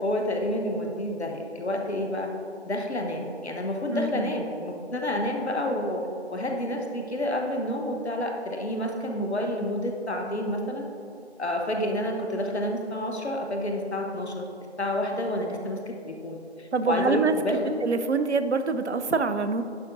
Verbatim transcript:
هو تقريبًا يودّيني في داهية، الوقت إيه بقى، داخلة أنام، يعني أنا المفروض داخلة إمم. أنام، المفروض إن أنا أنام بقى و وأهدّي نفسي كده قبل النوم وبتاع، لأ تلاقيني ماسكة الموبايل لمدة ساعتين مثلًا، أفاجئ إن أنا كنت داخلة أنام الساعة عشرة أفاجئ إن الساعة اتناشر الساعة واحدة وأنا لسه ماسكة التليفون، طب وعايزة أقول وهل لِك كنت مسكة باخد التليفون ديّة برضه بتأثّر على النوم؟